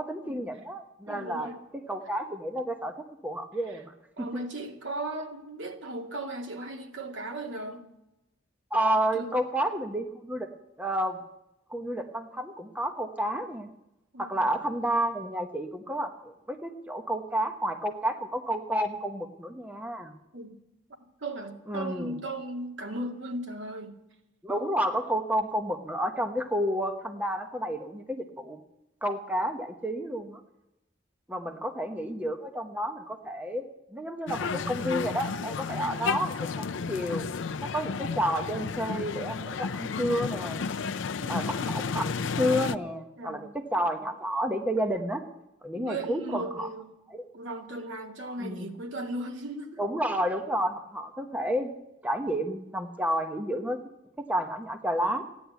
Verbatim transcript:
tính kiên nhẫn á, nên là cái câu cá chị nghĩ là cái sở thích phù hợp với em ạ. Ờ, vậy chị có biết nấu câu hay chị có hay đi câu cá bao giờ không? Ờ, Chứ câu cá thì mình đi khu du lịch, ờ, khu du lịch Văn Thánh cũng có câu cá nha, hoặc là ở Thanh Đa thì nhà chị cũng có mấy cái chỗ câu cá, ngoài câu cá còn có câu tôm câu mực nữa nha. ừ, câu cả tôm Ừ, tôm cả mực luôn trời ơi. đúng rồi, có câu tôm câu mực nữa, ở trong cái khu Thanh Đa nó có đầy đủ những cái dịch vụ câu cá giải trí luôn á, và mình có thể nghỉ dưỡng ở trong đó, mình có thể nó giống như là một cái công viên vậy đó, em có thể ở đó từ sáng đến chiều, nó có những cái trò chơi chơi để em có thể ăn trưa nè, à, bắt ốc hầm trưa nè, Ừ. hoặc là những cái trò nhỏ nhỏ để cho gia đình á, ở những ngày Với cuối tuần một họ vòng tuần hoàn cho ngày nghỉ cuối tuần luôn. đúng rồi đúng rồi họ có thể trải nghiệm nằm chòi nghỉ dưỡng ở cái chòi nhỏ nhỏ chòi lá,